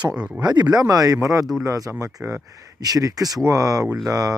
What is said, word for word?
مئتين اورو، هذه بلا ما مرض ولا زعما يشري كسوه ولا